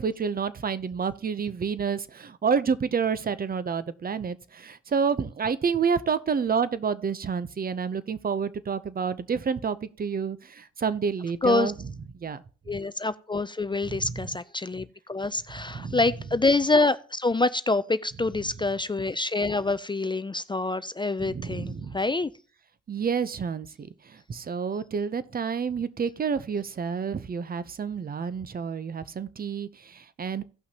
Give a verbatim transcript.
which we'll not find in Mercury, Venus, or Jupiter, or Saturn, or the other planets. So I think we have talked a lot about this, Chansey, and I'm looking forward to talk about a different topic to you someday Of later. course, Yeah. yes, of course we will discuss actually because like there's a so much topics to discuss, we share our feelings, thoughts, everything, right? Yes, Chansey. So till that time, you take care of yourself, you have some lunch or you have some tea, and